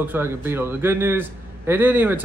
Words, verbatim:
Volkswagen Beetle. The good news, it didn't even